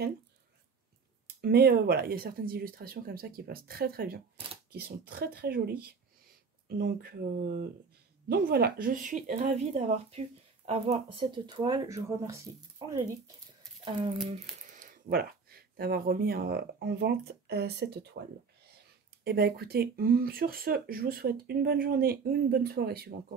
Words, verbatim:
Mais euh, voilà, il y a certaines illustrations comme ça qui passent très très bien, qui sont très très jolies. Donc, euh, donc voilà, je suis ravie d'avoir pu avoir cette toile. Je remercie Angélique, euh, voilà, d'avoir remis euh, en vente euh, cette toile. Et bien écoutez, sur ce, je vous souhaite une bonne journée ou une bonne soirée suivant quand